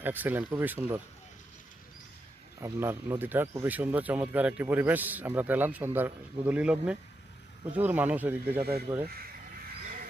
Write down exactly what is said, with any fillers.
Excellent, খুবই সুন্দর। আপনার নদীটা খুবই সুন্দর, চমৎকার একটি পরিবেশ আমরা পেলাম সন্ধ্যার গোধূলি লগ্নে। প্রচুর মানুষ এদিক দিয়ে যাতায়াত করে।